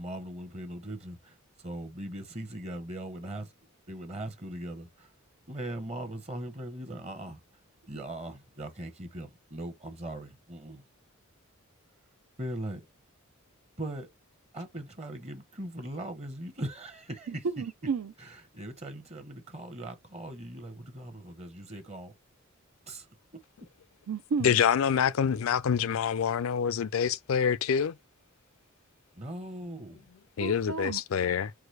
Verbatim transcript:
Marvin wasn't paying no attention. So B B and Cece got him. They all went to high, they went to high school together. Man, Marvin saw him playing. He's like, uh-uh. Y'all, y'all can't keep him. Nope, I'm sorry. Mm-mm. Man, like, but I've been trying to get recruited for the longest. You every time you tell me to call you, I call you. You like, what you call me for? Because you said call. Did y'all know Malcolm Malcolm Jamal Warner was a bass player too? No. He was a bass player.